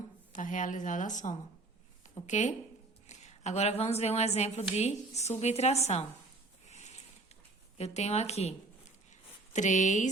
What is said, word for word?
Tá realizada a soma, ok? Agora, vamos ver um exemplo de subtração. Eu tenho aqui três